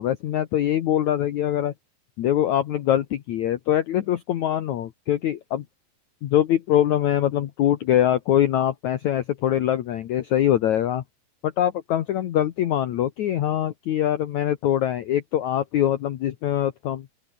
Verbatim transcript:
वैसे मैं तो यही बोल रहा था कि अगर देखो आपने गलती की है तो एटलीस्ट उसको मानो, क्योंकि अब जो भी प्रॉब्लम है मतलब टूट गया कोई ना, पैसे वैसे थोड़े लग जाएंगे, सही हो जाएगा। बट आप कम से कम गलती मान लो कि हाँ कि यार मैंने तोड़ा है। एक तो आप ही हो मतलब जिसमें कम